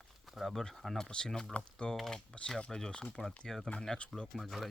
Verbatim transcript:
બરાબર. આના પછીનો બ્લોક તો પછી આપણે જોઈશું, પણ અત્યારે તમે નેક્સ્ટ બ્લોકમાં જોડાઈ